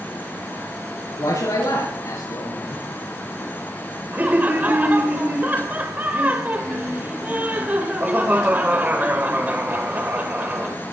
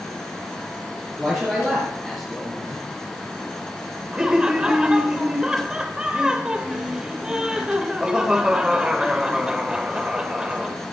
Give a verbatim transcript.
Why should I laugh? Asked the old man.